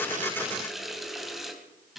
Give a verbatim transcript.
(no speech)